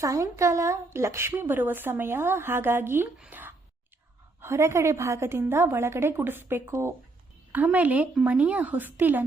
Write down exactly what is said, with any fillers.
ಸಾಯಂಕಾಲ ಲಕ್ಷ್ಮಿ ಬರುವ ಸಮಯ, ಹಾಗಾಗಿ ಹೊರಗಡೆ ಭಾಗದಿಂದ ಒಳಗಡೆ ಗುಡಿಸ್ಬೇಕು. ಆಮೇಲೆ ಮನೆಯ ಹೊಸ್ತಿಲನ್ನು